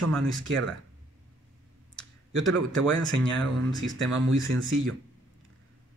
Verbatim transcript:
tu mano izquierda. Yo te, lo, te voy a enseñar un sistema muy sencillo.